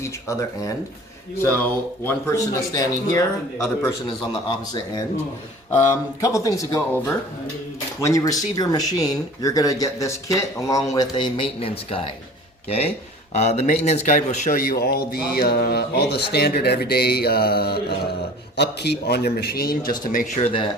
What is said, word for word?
each other end. So one person is standing here, other person is on the opposite end. A um, couple things to go over. When you receive your machine, you're going to get this kit along with a maintenance guide. Okay, uh, the maintenance guide will show you all the uh, all the standard everyday uh, uh, upkeep on your machine, just to make sure that